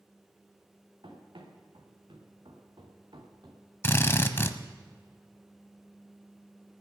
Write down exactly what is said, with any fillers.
(no speech)